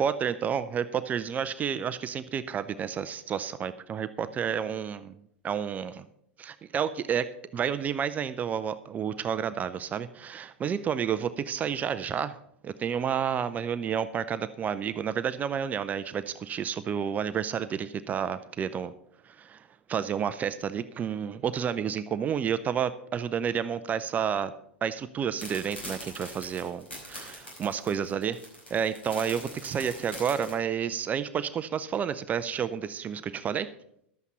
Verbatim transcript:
Potter, então, Harry Potterzinho, acho que, acho que sempre cabe nessa situação aí, porque o Harry Potter é um, é um, é o que, é, vai unir mais ainda o, o útil ao agradável, sabe? Mas então, amigo, eu vou ter que sair já já. Eu tenho uma, uma reunião marcada com um amigo. Na verdade, não é uma reunião, né? A gente vai discutir sobre o aniversário dele, que ele tá querendo fazer uma festa ali com outros amigos em comum, e eu tava ajudando ele a montar essa, a estrutura, assim, do evento, né? Que a gente vai fazer um- umas coisas ali. É, então aí eu vou ter que sair aqui agora, mas a gente pode continuar se falando, né? Você vai assistir algum desses filmes que eu te falei?